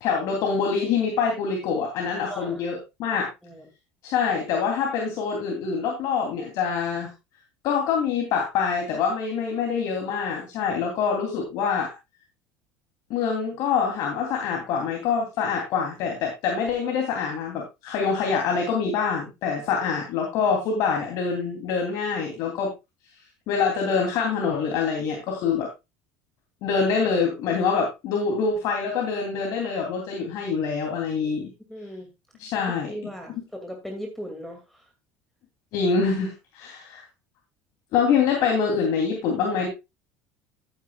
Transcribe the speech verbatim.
แถวโดโตงโบริที่มีป้ายกูริโกะอันนั้นอ่ะคนเยอะมากใช่แต่ว่าถ้าเป็นโซนอื่นๆรอบๆเนี่ยจะก็ก็มีปะปายแต่ว่าไม่ไม่ไม่ได้เยอะมากใช่แล้วก็รู้สึกว่าเมืองก็ถามว่าสะอาดกว่าไหมก็สะอาดกว่าแต่แต่แต่ไม่ได้ไม่ได้สะอาดนะแบบขยงขยะอะไรก็มีบ้างแต่สะอาดแล้วก็ฟุตบาทเนี่ยเดินเดินง่ายแล้วก็เวลาจะเดินข้ามถนนหรืออะไรเงี้ยก็คือแบบเดินได้เลยหมายถึงว่าแบบดูดูไฟแล้วก็เดินเดินได้เลยแบบรถจะหยุดให้อยู่แล้วอะไรอย่างงี้อืมใช่ที่ว่าสมกับเป็นญี่ปุ่นเนาะจริงเราพิมพ์ได้ไปเมืองอื่นในญี่ปุ่นบ้างไหม